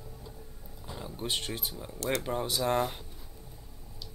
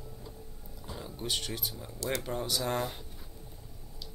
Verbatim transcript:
I'll go straight to my web browser.